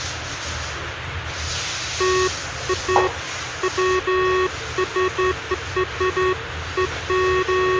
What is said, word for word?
(no speech)